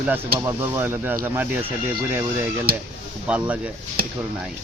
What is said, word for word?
আছে বাবা দরবার হলে দেখা যায় মাটিয়া সাইডে ঘুরে ঘুরে গেলে খুব ভালো লাগে, এখন নাই।